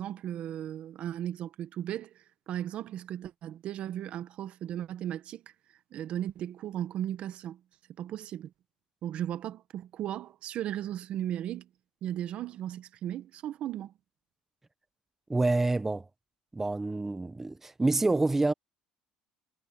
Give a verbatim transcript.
exemple, euh, un exemple tout bête, par exemple, est-ce que tu as déjà vu un prof de mathématiques euh, donner des cours en communication? C'est pas possible. Donc, je vois pas pourquoi, sur les réseaux sociaux numériques, il y a des gens qui vont s'exprimer sans fondement. Ouais, bon. Bon, mais si on revient